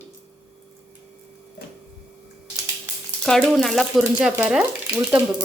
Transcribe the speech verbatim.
கடுகு நல்லா பொரிஞ்சா பாரு உளுத்தம்பருப்பு